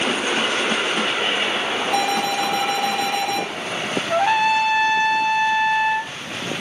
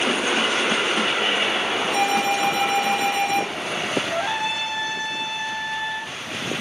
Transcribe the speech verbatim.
(no speech)